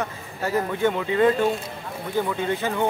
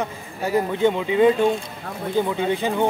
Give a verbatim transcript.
ताकि मुझे मोटिवेट हो, मुझे मोटिवेशन हो